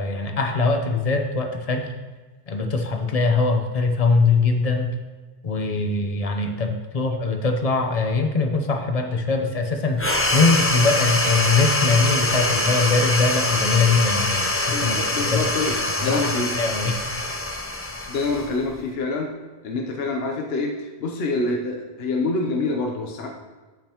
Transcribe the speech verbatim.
يعني أحلى وقت بالذات وقت الفجر. بتصحى بتلاقي هواء مختلف، هواء نضيف جدا. ويعني انت بتروح بتطلع، آه، يمكن يكون صح برد شوية، بس أساسا نسبة البرد الجسم يعني بتاعت الهواء البارد ده لا جميلة جدا يعني. بالظبط، ده اللي انا بكلمك فيه. ده اللي انا بكلمك فيه فعلا. ان انت فعلا عارف انت ايه. بص، هي ال- هي المدن جميله برضو، بس